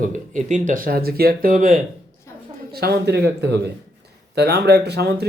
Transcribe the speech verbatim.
হবে, এই তিনটার সাহায্যে কি আঁকতে হবে? সামান্তরিক আঁকতে হবে। তাহলে আমরা একটা সামান্তরিক